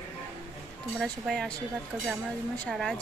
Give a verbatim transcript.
তোমরা সবাই আশীর্বাদ করবে আমার জন্য সারা